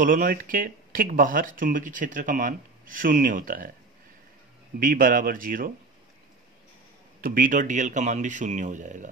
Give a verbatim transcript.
Solenoid के ठीक बाहर चुंबकीय क्षेत्र का मान शून्य होता है, B बराबर जीरो, तो B डॉट डी एल का मान भी शून्य हो जाएगा।